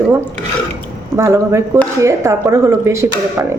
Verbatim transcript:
ভালোভাবে কষিয়ে তারপরে হলো বেশি করে পানি